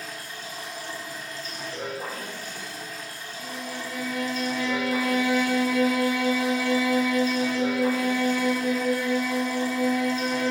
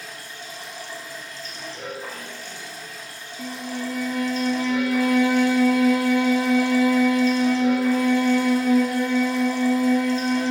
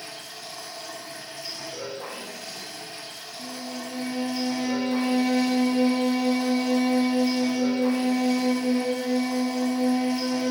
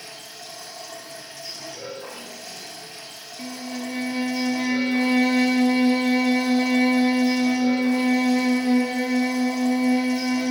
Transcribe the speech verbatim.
(no speech)